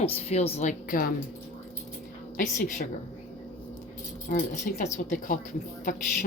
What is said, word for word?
almost feels like um, icing sugar. Or I think that's what they call confection.